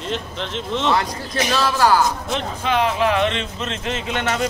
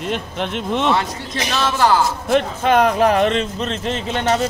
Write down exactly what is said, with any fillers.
Kasih bu. Anski kimna apa? Eh, kaklah, beri beri tu kalau nabe